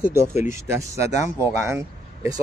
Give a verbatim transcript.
داخلیش دست زدم واقعا